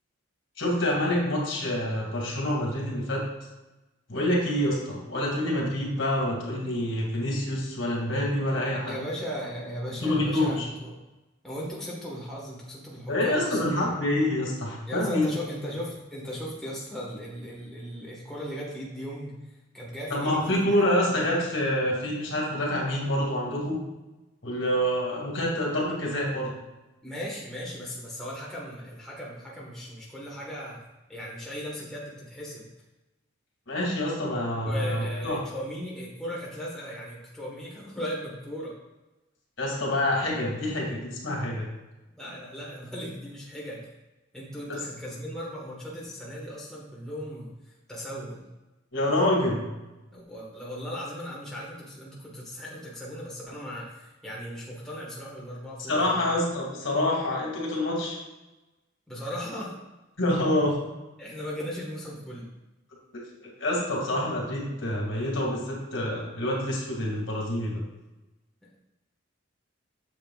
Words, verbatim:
شفت يا مالك ماتش آه، برشلونة ومدريد اللي فات. بقول لك ايه يا اسطى، ولا تقول لي مدريد بقى ولا تقول لي فينيسيوس ولا مبابي ولا اي يا حد. باشا يا باشا انتوا ما يا باشا جيتوش. انتوا هو انتوا كسبتوا بالحظ، انتوا كسبتوا ده بالحب ايه يا اسطى؟ اصل. بالحظ ايه يا اسطى؟ يا اسطى، انت شو فرق. انت شفت انت شفت يا اسطى ال... ال... ال... ال... الكرة اللي جت في ايد ديونج، كانت جايه في طب ما هو في ايدي. كورة يا اسطى جت في في مش عارف مدافع مين برضو عندكم، وال- وكانت ضربة جزاء برضو. ماشي ماشي، بس بس هو الحكم الحكم الحكم مش مش كل حاجة. يعني مش اي لمسة يد بتتحسب. ماشي يا اسطى، ما صح. وتشاوميني الكرة كانت لازقة، يعني تشاوميني كان قريب من الكرة. يا اسطى بقى حجج، دي حجج، دي اسمها حجج. لا لا لا يا مالك، دي مش حجج. انتوا انتوا بس كانت كاسبين اربع ماتشات السنة دي اصلا كلهم تسول. يا راجل. والله والله العظيم انا مش عارف، انتوا تس... انتوا كنتوا تستحقوا تكسبونا، بس انا ما يعني مش مقتنع بصراحه بالاربعه فوز دول. بصراحة يا اسطى، بصراحة انتوا جيتوا الماتش. بصراحه احنا ما جيناش الموسم كله. يا اسطى بصراحة مدريد ميتة، وبالذات الواد الأسود البرازيلي ده.